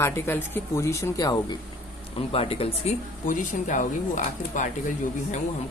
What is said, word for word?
particles की position क्या होगी, उन पार्टिकल्स की पोजीशन क्या होगी, वो आखिर पार्टिकल जो भी हैं वो हम